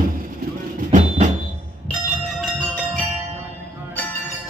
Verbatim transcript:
(no speech)